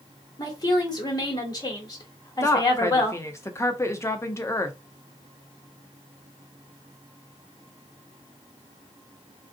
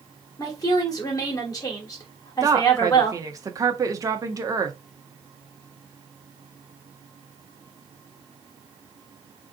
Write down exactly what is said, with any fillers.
My feelings remain unchanged, as Stop, they ever cried will. The phoenix. The carpet is dropping to earth.